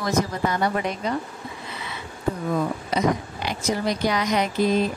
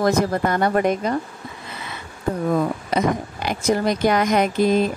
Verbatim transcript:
मुझे बताना पड़ेगा। तो एक्चुअल में क्या है कि